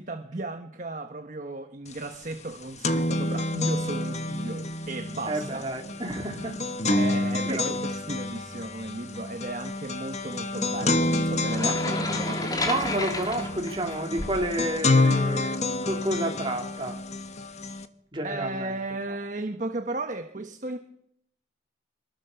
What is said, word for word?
bianca proprio in grassetto con sopra io sono io e basta. Eh beh, è veramente stilosissimo come libro ed è anche molto molto bello. Non so se no, non lo conosco, diciamo, di quale cosa tratta generalmente. Eh, in poche parole questo